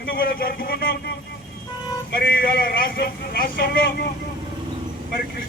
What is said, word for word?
కూడా జరుపుకున్నాం. మరి ఇవాళ రాష్ట్రం రాష్ట్రంలో మరి